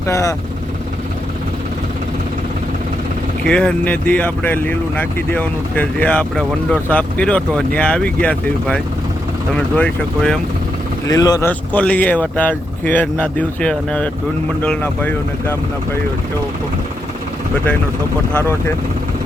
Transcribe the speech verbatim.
ખેહને દી આપણે લીલું નાખી દેવાનું છે. જે આપણે વંડો સાફ કર્યો હતો ત્યાં આવી ગયા છે ભાઈ, તમે જોઈ શકો એમ. લીલો રસકો લઈ આવ્યા હતા ખેહના દિવસે. અને ધૂન મંડળના ભાઈઓ અને ગામના ભાઈઓ સેવકો બધાનો સપોર્ટ સારો છે.